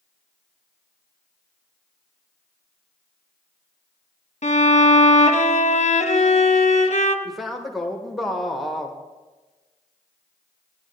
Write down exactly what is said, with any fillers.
We found the golden ball.